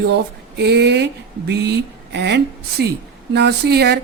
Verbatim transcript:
of A, B and C. Now see here,